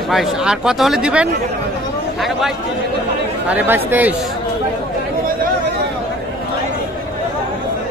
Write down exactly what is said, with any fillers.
বাইশ। আর কত হলে দিবেন? সাড়ে বাইশ তেইশ।